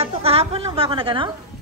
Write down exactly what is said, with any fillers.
Kahapon lang ba ako nag-ano?